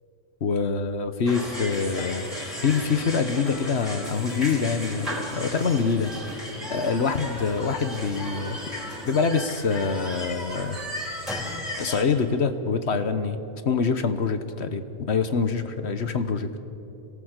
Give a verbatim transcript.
وفي في في في فرقة جديدة كده أو مش جديدة يعني، أو تقريبا جديدة. آه، الواحد واحد بي بيبقى لابس آه، صعيدي كده وبيطلع يغني، اسمهم ايجيبشن بروجكت تقريبا. ايوه اسمهم ايجيبشن بروجكت.